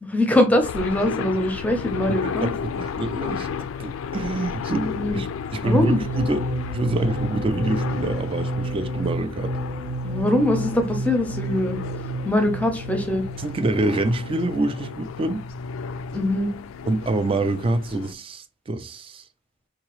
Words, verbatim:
Wie kommt das denn? Wieso hast du da so eine Schwäche bei dir? Ich, ich bin ein guter, ich würde sagen, ich bin ein guter Videospieler, aber ich bin schlecht in Mario Kart. Warum? Was ist da passiert? Das ist eine Mario Kart Schwäche. Das sind generell Rennspiele, wo ich nicht gut bin. Mhm. Und, aber Mario Kart, so das, das